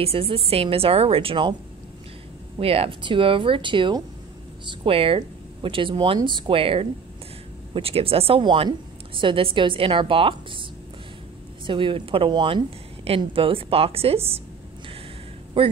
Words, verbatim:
is the same as our original. We have two over two squared, which is one squared, which gives us a one. So this goes in our box. So we would put a one in both boxes.